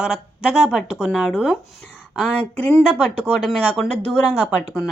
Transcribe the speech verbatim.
జాగ్రత్తగా పట్టుకున్నాడు. క్రింద పట్టుకోవడమే కాకుండా దూరంగా పట్టుకున్నాడు.